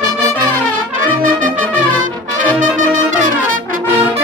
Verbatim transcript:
(no speech)